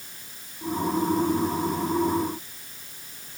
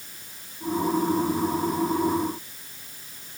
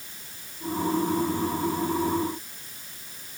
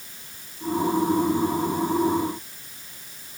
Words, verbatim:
(no speech)